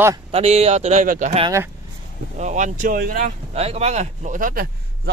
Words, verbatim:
Rồi, ta đi từ đây về cửa hàng này. Oan chơi cái đã. Đấy các bác này, nội thất này.